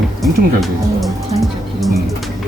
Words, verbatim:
엄청 잘 돼 있어. 오, 간이 잘 돼. 음.